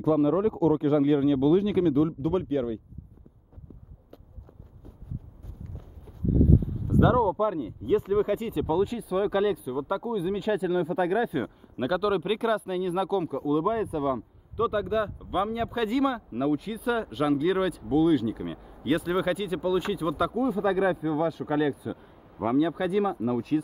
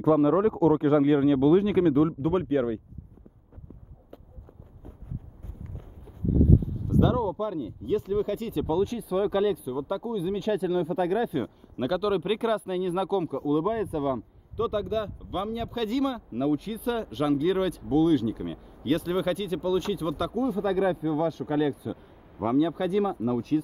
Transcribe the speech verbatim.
Рекламный ролик «Уроки жонглирования булыжниками», дубль первый. Здорово, парни! Если вы хотите получить в свою коллекцию вот такую замечательную фотографию, на которой прекрасная незнакомка улыбается вам, то тогда вам необходимо научиться жонглировать булыжниками. Если вы хотите получить вот такую фотографию в вашу коллекцию, вам необходимо научиться